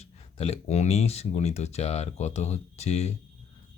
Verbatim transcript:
তাহলে উনিশ গুণিত চার কত হচ্ছে